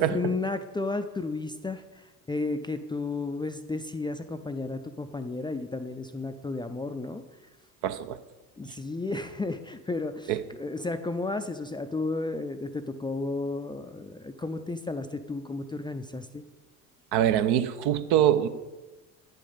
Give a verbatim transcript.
un acto altruista eh, que tú pues, decidas acompañar a tu compañera y también es un acto de amor, ¿no? Por supuesto. Sí, pero, Sí. o sea, ¿cómo haces? O sea, tú eh, te tocó, ¿cómo te instalaste tú? ¿Cómo te organizaste? A ver, a mí justo